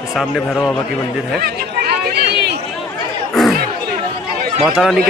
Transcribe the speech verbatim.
सामने भैरव बाबा की मंदिर है। माता रानी के